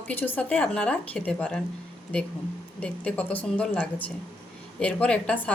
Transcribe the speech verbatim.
কিছুর সাথে আপনারা খেতে পারেন। দেখুন দেখতে কত সুন্দর লাগছে। এরপর একটা